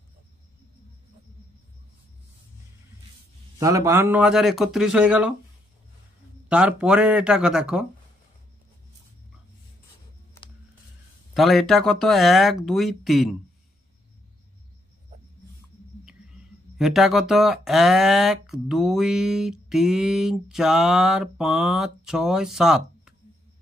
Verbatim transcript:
তাহলে বাহান্ন হাজার একত্রিশ হয়ে গেল। তারপরে এটা দেখো, তাহলে এটা কত, এক দুই তিন, এটা কত, এক দুই তিন চার পাঁচ ছয় সাত,